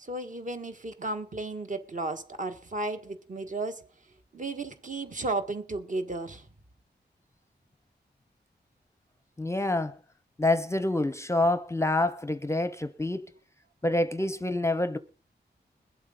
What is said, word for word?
So even if we complain, get lost, or fight with mirrors, we will keep shopping together. Yeah, that's the rule. Shop, laugh, regret, repeat, but at least we'll never do